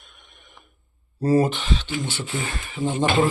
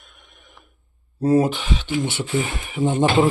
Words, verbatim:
От, то мусите на, на